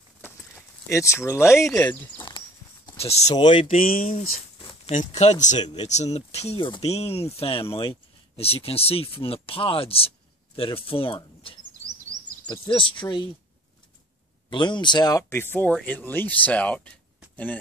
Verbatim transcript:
It's related to soybeans and kudzu. It's in the pea or bean family, as you can see from the pods that have formed. But this tree blooms out before it leaves out, and